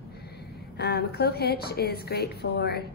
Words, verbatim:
Um, a clove hitch is great for